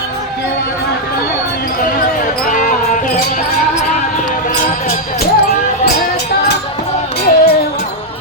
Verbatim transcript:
(no speech)